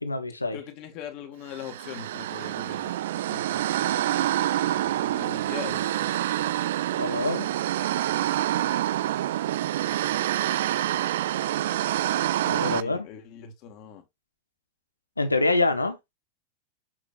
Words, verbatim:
y me avisáis. Creo que tienes que darle alguna de las opciones. Y esto no. En teoría ya, ¿no?